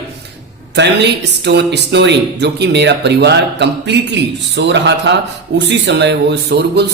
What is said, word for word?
family snoring, जो कि मेरा परिवार कंप्लीटली सो रहा था, उसी समय वो शोरगुल